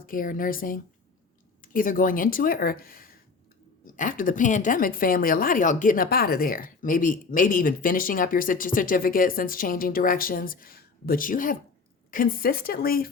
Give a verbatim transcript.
care, nursing, either going into it or after the pandemic, family, a lot of y'all getting up out of there. Maybe, maybe even finishing up your certificate since changing directions. But you have consistently